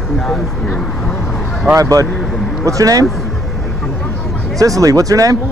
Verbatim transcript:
All right, bud. What's your name? Cicely, what's your name?